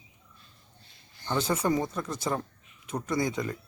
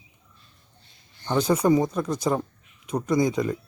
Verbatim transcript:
അവശത മൂത്രകൃച്ഛ്രം ചുട്ടുനീറ്റൽ